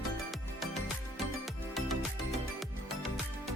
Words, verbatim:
(no speech)